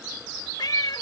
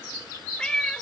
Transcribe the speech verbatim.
(no speech)